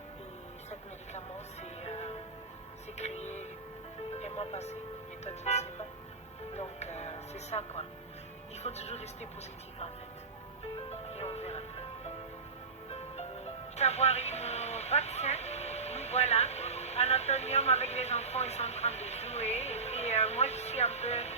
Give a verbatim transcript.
Et chaque médicament, c'est euh, créé un mois passé, méthode je ne sais pas. Donc euh, c'est ça quoi. Il faut toujours rester positif en fait. Et on verra. Avoir eu mon vaccin, nous voilà. Anatolium avec les enfants, ils sont en train de jouer. Et puis euh, moi je suis un peu